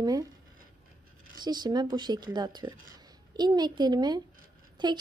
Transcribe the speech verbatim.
şişime bu şekilde atıyorum. İlmeklerimi tek